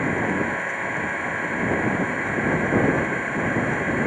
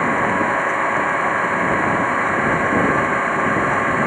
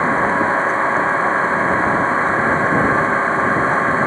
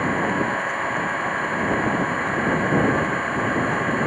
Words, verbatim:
(no speech)